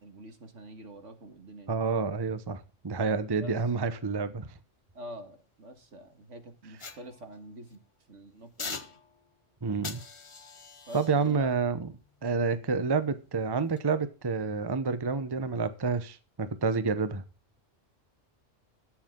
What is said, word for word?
البوليس مثلا يجري وراكم والدنيا دي. اه ايوه صح، دي حقيقة، دي, دي اهم بس حاجة في اللعبة. اه بس يعني هي كانت مختلفة عن دي في في النقطة دي. مم. طب يا عم، فالدنيا. آه، آه، ك- لعبة آه، عندك لعبة اندر جراوند دي، انا ما لعبتهاش، انا كنت عايز اجربها.